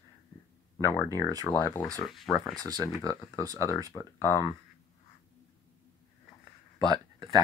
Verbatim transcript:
nowhere near as reliable as a reference as any of the, those others, but um, but the fact